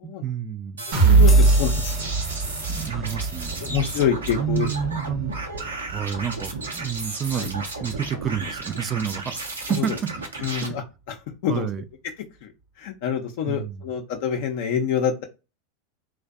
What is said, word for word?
うん。どうしてそうなんですか？ありますね。面白い傾向ですね。はい、なんか、うん、それまでに抜けてくるんですよね、そういうのが。そうです。うん、あ、なるほど、はい。抜けてくる。なるほど、そのそうん。の、例えば変な遠慮だった